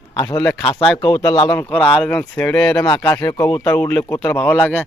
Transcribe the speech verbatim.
আসলে খাঁচায় কবুতর লালন করা আর এরকম ছেড়ে এরকম আকাশে কবুতর উঠলে কত ভালো লাগে।